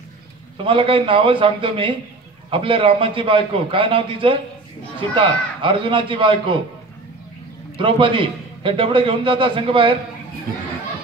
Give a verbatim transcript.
तुम्हाला काही नावं सांगतो मी. आपल्या रामाची बायको, काय नाव तिचं? सीता. अर्जुनाची बायको द्रौपदी. हे डबडे घेऊन जाता संघ बाहेर.